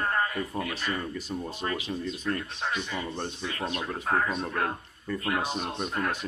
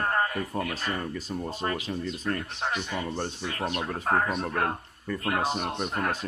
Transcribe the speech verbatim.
Pray for my son, get some more souls, son, get the same. Pray for my brothers, pray for my brothers, pray for my brothers. Pray for my son, pray for my son.